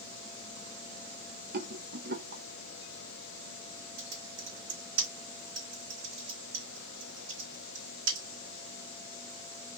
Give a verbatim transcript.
(no speech)